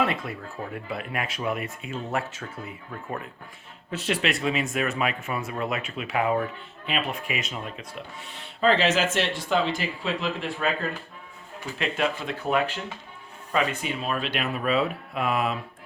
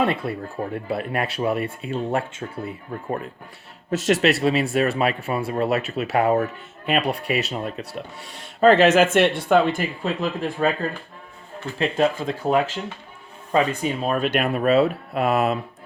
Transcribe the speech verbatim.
electronically recorded, but in actuality it's electrically recorded, which just basically means there was microphones that were electrically powered, amplification, all that good stuff. Alright guys, that's it. Just thought we'd take a quick look at this record we picked up for the collection. Probably seeing more of it down the road. Um,